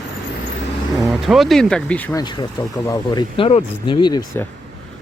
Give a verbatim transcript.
От. Один так більш-менш розтолкував, говорить, народ зневірився.